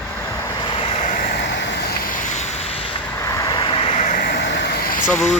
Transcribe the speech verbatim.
Це велика